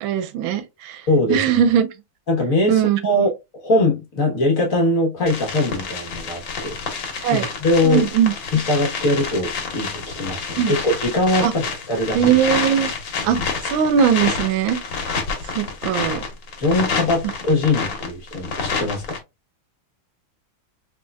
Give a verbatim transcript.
あれですね。そうですね。なんか瞑想うん。の本、なやり方の書いた本みたいなのがあって、なんかはい。それをうんうん。に従ってやるといいって聞きましたね。うん。結構時間はやっあ、ぱりかかるらしい。へえ。あ、そうなんですね。そっか。ジョン・カバット・ジンっていう人に知ってますか？